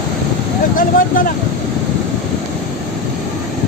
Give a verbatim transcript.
चल बस चला